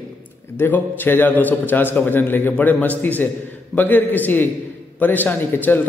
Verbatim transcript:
देखो छह हजार दो सौ पचास का वजन लेके बड़े मस्ती से बगैर किसी परेशानी के चल